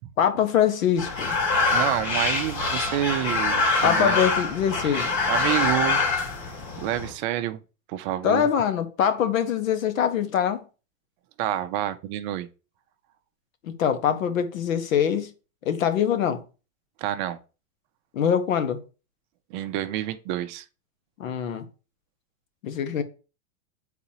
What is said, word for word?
Papa Francisco. Não, aí você. Papa Bento dezesseis. Amigo, leve sério, por favor. Tô levando. Papa Bento dezesseis tá vivo, tá não? Tá, vá, continue. Então, Papa Bento dezesseis, ele tá vivo ou não? Tá, não. Morreu quando? Em dois mil e vinte e dois. Hum. Pensei que